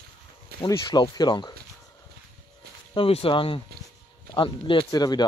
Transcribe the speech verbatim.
Und ich schlaufe hier lang. Dann würde ich sagen, an, jetzt seht ihr wieder